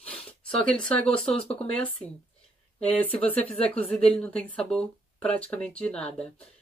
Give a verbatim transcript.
Só que ele só é gostoso para comer assim. É, se você fizer cozido, ele não tem sabor praticamente de nada.